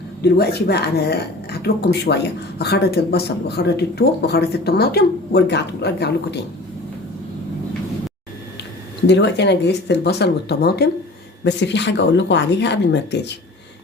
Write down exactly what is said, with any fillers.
دلوقتي بقى انا هترككم شويه، هخرط البصل وخرط الثوم وخرط الطماطم وارجع ارجع لكم تاني. دلوقتي انا جهزت البصل والطماطم، بس في حاجه اقول لكم عليها قبل ما ابتدي.